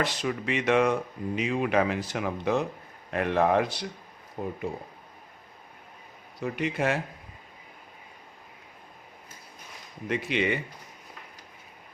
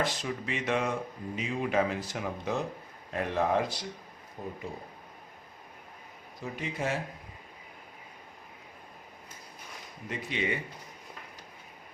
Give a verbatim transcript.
What should be the new dimension of the enlarged photo? तो ठीक है, देखिए